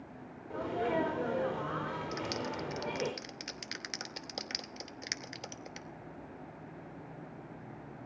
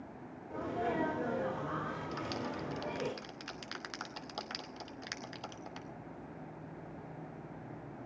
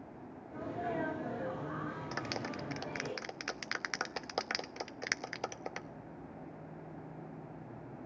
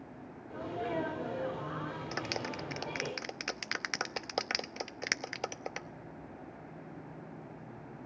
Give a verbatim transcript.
(no speech)